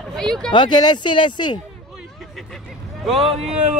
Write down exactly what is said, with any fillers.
Okay, let's see, let's see. Go,